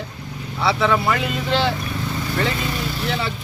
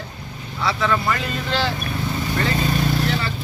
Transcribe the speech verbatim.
ಆ ಥರ ಮಾಡಲಿಲ್ಲದ್ರೆ ಬೆಳಗ್ಗೆ ಏನಾಗ್ತದೆ